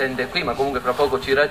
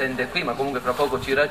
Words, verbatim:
Qui, ma comunque fra poco ci raggiunge.